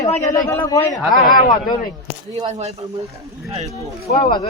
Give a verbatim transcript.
અલગ અલગ હોય. હા વાંધો નહીં.